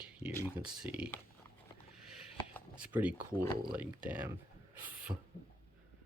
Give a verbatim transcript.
here you can see it's pretty cool, like damn.